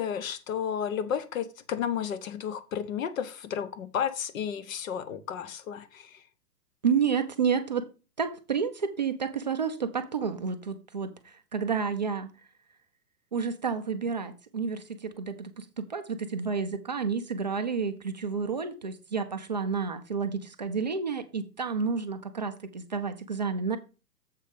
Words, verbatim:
Э, что любовь к эт к одному из этих двух предметов вдруг бац и всё угасла? Нет, нет, вот так, в принципе, так и сложилось, что потом, вот вот вот, когда я уже стала выбирать университет, куда я буду поступать, вот эти два языка, они сыграли ключевую роль. То есть я пошла на филологическое отделение, и там нужно как раз таки сдавать экзамен на